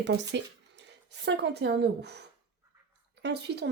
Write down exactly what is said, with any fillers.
dépensé cinquante et un euros. Ensuite, on